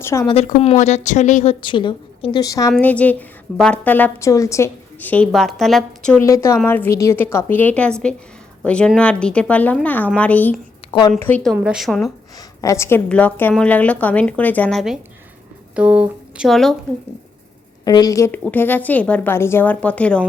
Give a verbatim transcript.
আমাদের খুব মজার ছলেই হচ্ছিল, কিন্তু সামনে যে বার্তালাপ চলছে সেই বার্তালাপ চললে তো আমার ভিডিওতে কপিরাইট আসবে, ওই জন্য আর দিতে পারলাম না। আমার এই কণ্ঠই তোমরা শোনো। আজকের ব্লগ কেমন লাগলো কমেন্ট করে জানাবে। তো চলো, রেলগেট উঠে গেছে, এবার বাড়ি যাওয়ার পথে রওনা।